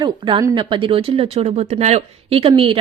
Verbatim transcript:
రానున్న పది రోజుల్లో చూడబోతున్నారు. ఇక మీ